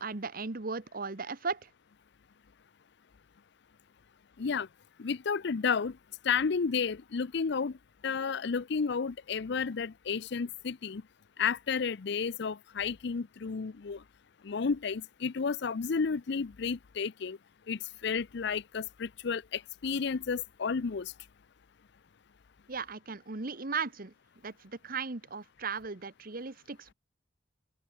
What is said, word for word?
at the end worth all the effort? Yeah, without a doubt, standing there looking out, uh, looking out over that ancient city after a days of hiking through mo- mountains, it was absolutely breathtaking. It felt like a spiritual experiences almost. Yeah, I can only imagine. That's the kind of travel that really sticks.